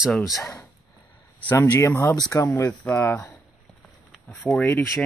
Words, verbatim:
So some G M hubs come with uh, a four eighty shank.